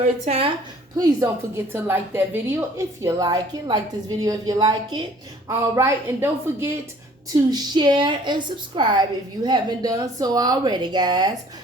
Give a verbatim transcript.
Third time, please don't forget to like that video if you like it. Like this video if you like it. All right, and don't forget to share and subscribe if you haven't done so already, guys.